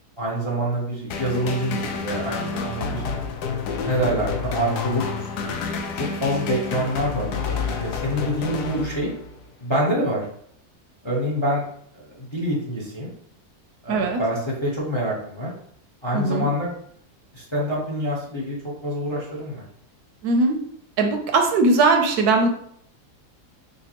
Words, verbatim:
Aynı zamanda bir yazılımcı ve aynı zamanda bir ne derler buna, arkalık çok fazla backgroundlar var. Senin dediğin bu şey bende de var. Örneğin ben dil eğitimcisiyim. Evet. Felsefeye çok merakım var. Aynı Hı-hı. zamanda stand-up dünyasıyla ilgili çok fazla uğraşlarım var. Hı hı. E bu aslında güzel bir şey. Ben